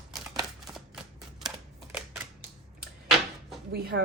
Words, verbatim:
We have